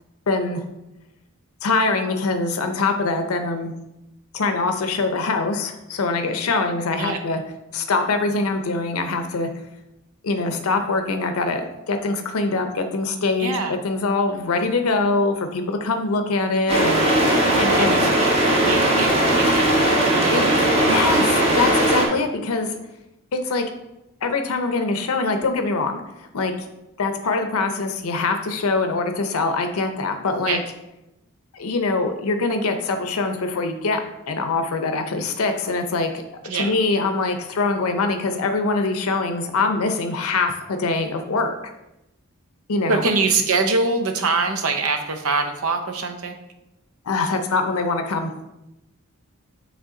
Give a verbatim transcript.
been tiring because on top of that, then I'm trying to also show the house. So when I get showings, I have to stop everything I'm doing. I have to, you know, stop working. I gotta get things cleaned up, get things staged, Yeah. get things all ready to go for people to come look at it. And yes, that's exactly it. Because it's like every time I'm getting a showing, like, don't get me wrong, like that's part of the process. You have to show in order to sell. I get that, but like you know, you're gonna get several showings before you get an offer that actually sticks. And it's like, to Yeah. me, I'm like throwing away money because every one of these showings, I'm missing half a day of work, you But know. can you schedule the times like after five o'clock or something? Uh, that's not when they want to come.